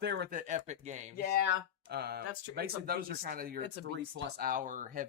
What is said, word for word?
there with the Epic Games. Yeah, uh, that's true. Basically, those are kind of your three plus hour heavy